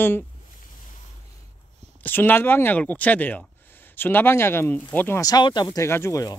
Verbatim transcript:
순나방약을 꼭 쳐야 돼요. 순나방약은 보통 한 사월 달부터 해가지고요.